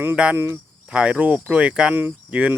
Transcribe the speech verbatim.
ดันถ่ายรูปด้วยกันยืน